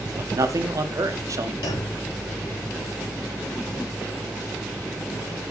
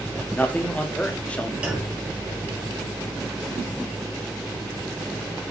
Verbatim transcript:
Nothing on earth shall